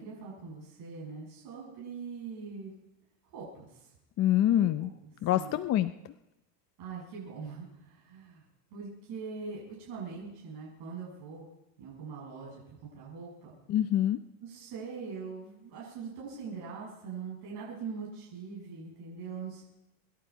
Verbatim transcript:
Eu queria falar com você, né, sobre roupas. Hum, gosto Sim. muito. Ai, que bom. Porque ultimamente, né, quando eu vou em alguma loja para comprar roupa, Uhum. não sei, eu acho tudo tão sem graça, não tem nada que me motive, entendeu?